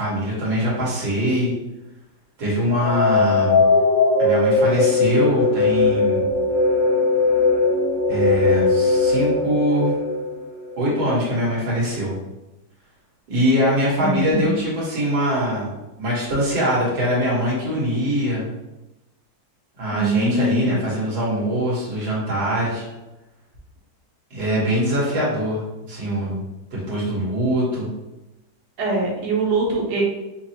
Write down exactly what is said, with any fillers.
Família eu também já passei. Teve uma. A minha mãe faleceu tem é, cinco, oito anos que a minha mãe faleceu. E a minha família deu tipo assim uma, uma distanciada, porque era a minha mãe que unia a gente ali, né? Fazendo os almoços, os jantares. É bem desafiador, assim, o- depois do luto. É, e o luto,